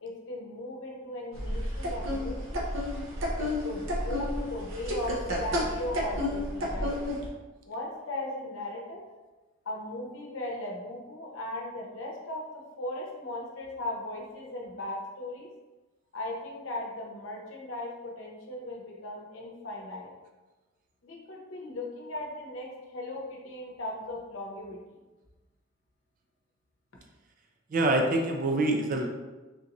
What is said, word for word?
if they move into an easy orbit, it would go totally off gravity. Once there is a narrative, a movie where Labubu and the rest of the forest monsters have voices and backstories, I think that the merchandise potential will become infinite. We could be looking at the next Hello Kitty in terms of longevity. Yeah, I think a movie is a